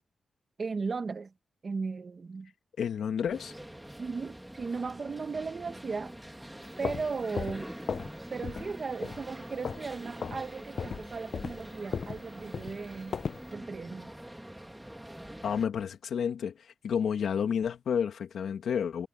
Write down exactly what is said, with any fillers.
en Londres, en el, ¿En Londres? ujú, sí, no me acuerdo el nombre de la universidad, pero, pero sí, o sea, es como que quiero estudiar una, algo que esté enfocado a la tecnología al servicio de, del periodismo. Ah, me parece excelente. Y como ya dominas perfectamente